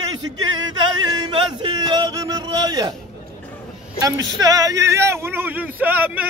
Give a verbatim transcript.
Gideyim eziyağın raya Emişleyi yavun uzun sami